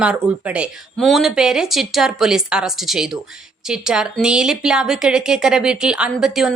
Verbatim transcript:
മാർ ഉൾപ്പെടെ മൂന്ന് പേരെ ചിറ്റാർ പോലീസ് അറസ്റ്റ് ചെയ്തു. ചിറ്റാർ നീലിപ്ലാവ് കിഴക്കേക്കര വീട്ടിൽ അൻപത്തിയൊന്ന്